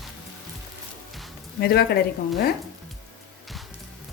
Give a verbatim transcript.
மெதுவாக கிளறிக்கோங்க.